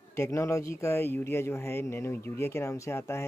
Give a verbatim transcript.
Technology का urea जो है नैनो यूरिया के नाम से आता है।